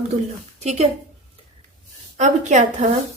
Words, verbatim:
अब्दुल्ला, ठीक है। अब क्या था